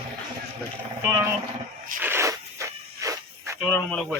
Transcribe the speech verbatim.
ચોરાણું ચોરાણું માં લખો